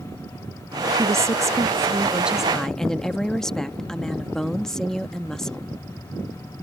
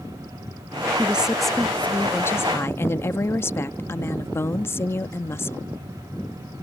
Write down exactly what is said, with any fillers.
He was six feet three inches high and in every respect a man of bone, sinew, and muscle.